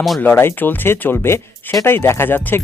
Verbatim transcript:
এমন লড়াই চলছে চলবে সেটাই দেখা যাচ্ছে